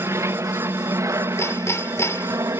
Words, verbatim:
(no speech)